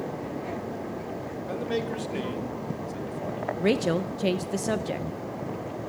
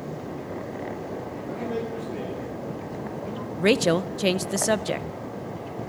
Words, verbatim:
Rachel changed the subject.